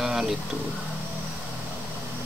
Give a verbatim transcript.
itu